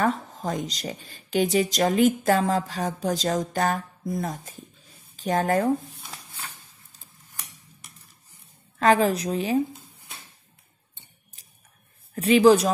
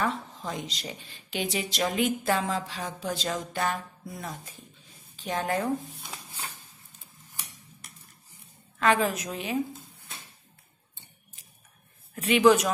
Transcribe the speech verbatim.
હોય છે કે જે ચલિતતામાં ભાગ ભજવતા નથી. ખ્યાલ આવ્યો? આગળ જોઈએ રિબોઝોમ.